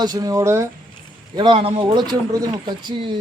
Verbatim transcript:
ஆலோசனையோட ஏன்னா நம்ம உழைச்சோன்றது நம்ம கட்சி